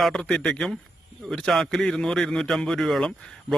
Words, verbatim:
starter തീറ്റയ്ക്കും ഒരു ചാക്കിൽ ഇരുന്നൂറ് ഇരുന്നൂറ്റമ്പത് രൂപയോളം